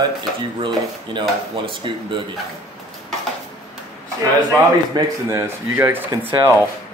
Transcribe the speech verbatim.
if you really, you know, want to scoot and boogie. So as Bobby's mixing this, you guys can tell